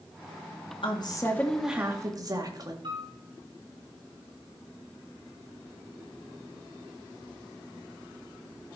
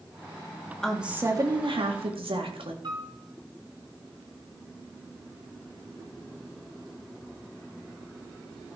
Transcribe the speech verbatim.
Um, seven and a half exactly.